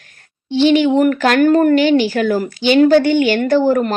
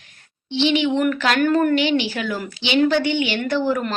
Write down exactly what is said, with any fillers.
இனி உன் கண்முன்னே நிகழும் என்பதில் எந்த ஒரு